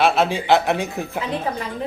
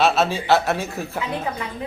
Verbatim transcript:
อันนี้อันนี้คืออันนี้กำลัง